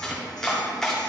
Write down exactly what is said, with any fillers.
(no speech)